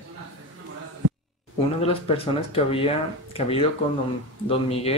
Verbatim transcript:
Una de las personas que había, que había ido con don, don Miguel